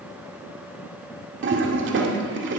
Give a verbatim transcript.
(no speech)